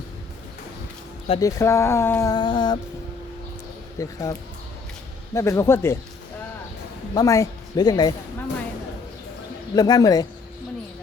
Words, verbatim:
สวัสดีครับสวัสดีครับแม่เป็นพ่อขวดเตี๋ยมาใหม่หรือจังไหนมาใหม่เริ่มงานเมื่อไหร่